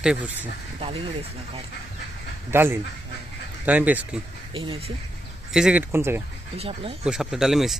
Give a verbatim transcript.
टे ফুটছে ডালিম গেছিলাম কাজ ডালিম ডালিম বেশ কি এই নইছে এই জায়গা কোন জায়গা ওই সাপ্লাই ওই সাপ্লাই ডালিম হইছে